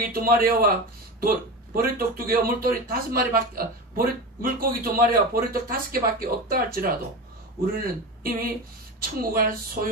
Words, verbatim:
두 마리와 도, 보리떡 두 개와 물돌이 다섯 마리밖에 아, 보리, 물고기 두 마리와 보리떡 다섯 개밖에 없다 할지라도 우리는 이미 천국 갈 소유